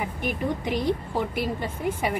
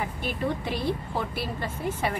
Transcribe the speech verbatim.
thirty-two, three, fourteen plus three, seventeen.